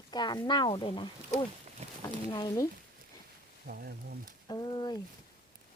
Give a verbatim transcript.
การเน่าด้วยนะอุ้ยเอายังไงนี่เอ้ย